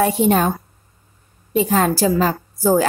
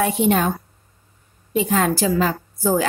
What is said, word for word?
Tại khi nào? Địch Hàn trầm mặc rồi